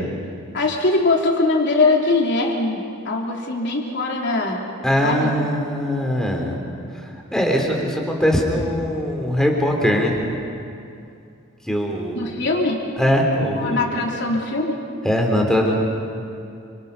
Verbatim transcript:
Acho que ele botou que o nome dele era Guilherme, algo assim, bem fora da. Sabe? Ah, é, isso, isso acontece no Harry Potter, né? Que o. No filme? É, Ou na o, tradução do filme? é, na tradução.